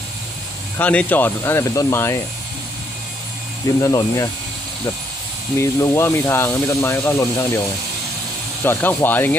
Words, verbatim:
ข้างนี้จอดน่าจะเป็นต้นไม้ริมถนนไงแบบมีรู้ว่ามีทางมีต้นไม้ก็ลนข้างเดียวไงจอดข้างขวาอย่างเงี้ย